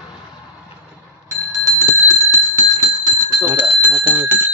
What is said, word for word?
Ada.